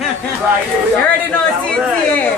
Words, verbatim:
You already know C T A.